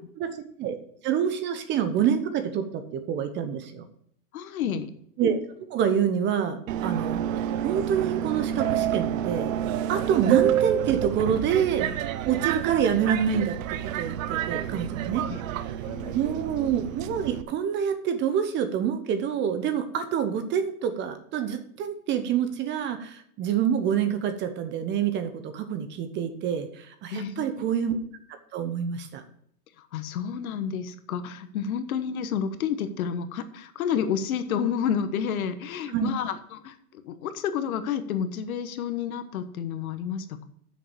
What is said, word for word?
形で、社労士の試験をごねんかけて取ったっていう子がいたんですよ。はい。で、その子が言うには、あの、ほんとにこの資格試験って、あと何点っていうところで落ちるからやめらんないんだってことを言ってて、彼女がね。もう、もういこんなやってどうしようと思うけど、でもあとごてんとか、あとじゅってんっていう気持ちが、自分もごねんかかっちゃったんだよねみたいなことを過去に聞いていて、あ、やっぱりこういうもんなんだと思いました。あ、そうなんですか。もうほんとにね、そのろくてんって言ったらもうかかなり惜しいと思うので、はい。まあ、あの、お落ちたことがかえってモチベーションになったっていうのもありましたか？